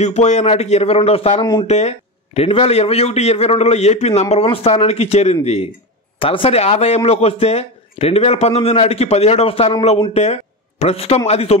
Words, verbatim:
దిగిపోయే నాటికి ఇరవై రెండవ స్థానం ఉంటే రెండు వేల ఇరవై ఒకటి ఇరవై రెండులో ఏపీ నంబర్ వన్ స్థానానికి చేరింది. తలసరి ఆదాయంలోకి వస్తే రెండు వేల పంతొమ్మిది నాటికి పదిహేడవ స్థానంలో ఉంటే ప్రస్తుతం అది